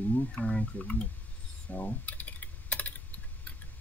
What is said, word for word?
chín hai chấm một sáu